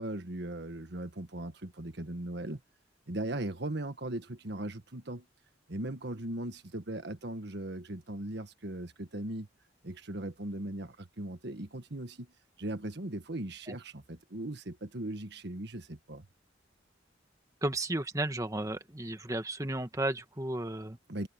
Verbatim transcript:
Heu, je lui, heu, je lui réponds pour un truc pour des cadeaux de Noël et derrière il remet encore des trucs, il en rajoute tout le temps et même quand je lui demande: «S'il te plaît, attends que je que j'ai le temps de lire ce que ce que tu as mis et que je te le réponde de manière argumentée», il continue aussi. J'ai l'impression que des fois il cherche en fait ou c'est pathologique chez lui, je sais pas. Comme si au final genre, heu, il voulait absolument pas du coup, heu Bah